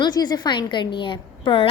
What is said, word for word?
दो चीज़ें फाइंड करनी है, प्रोडक्ट